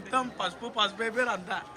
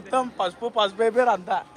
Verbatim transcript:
మొత్తం పసుపు పసుపు అయిపోయారు అంతా.